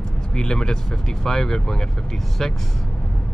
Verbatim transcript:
Speed limit is fifty-five, we are going at fifty-six.